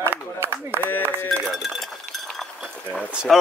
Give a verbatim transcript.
Allora, eh, ragazzi, grazie. Allora,